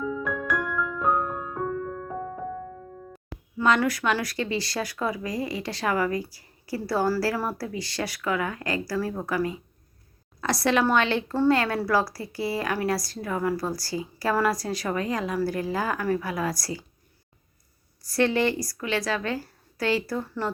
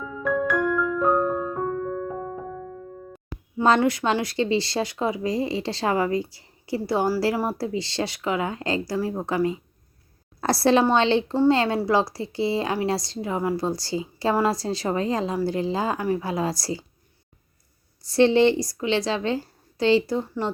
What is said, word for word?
মানুষ মানুষকে বিশ্বাস করবে এটা স্বাভাবিক, কিন্তু অন্ধের মতো বিশ্বাস করা একদমই বোকামি। আসসালামু আলাইকুম, এম এন ব্লগ থেকে আমি নাসরিন রহমান বলছি। কেমন আছেন সবাই? আলহামদুলিল্লাহ আমি ভালো আছি। ছেলে স্কুলে যাবে, তো এই তো